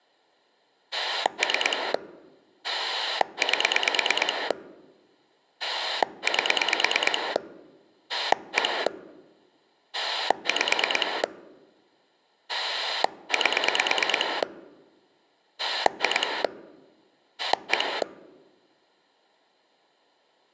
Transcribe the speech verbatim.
(no speech)